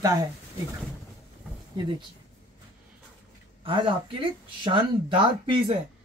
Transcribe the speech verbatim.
है एक, ये देखिए आज आपके लिए शानदार पीस है।